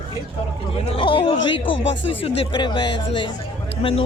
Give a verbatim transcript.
О, вже і ковбасу сюди привезли.